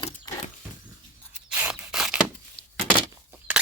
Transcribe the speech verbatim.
(no speech)